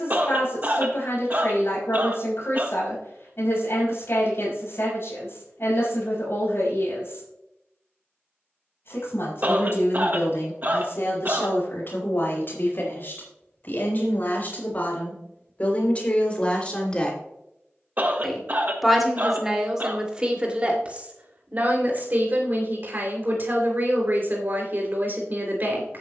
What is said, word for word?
is the mouse that stood behind a tree like Robinson Crusoe in his ambuscade against the savages, and listened with all her ears. Six months overdue in the building, I sailed the Shelliver to Hawaii to be finished. The engine lashed to the bottom, building materials lashed on deck. Biting his nails and with fevered lips, knowing that Stephen, when he came, would tell the real reason why he had loitered near the bank.